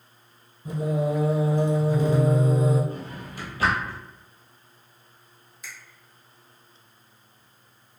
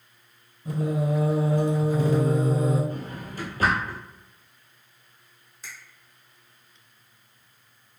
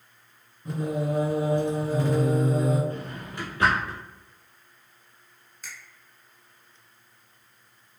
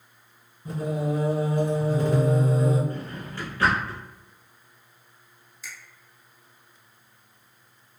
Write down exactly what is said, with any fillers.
Uh...